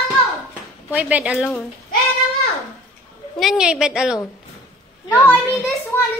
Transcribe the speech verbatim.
Why bed alone? Bed alone. Nan ngay bed alone? No, I mean this one.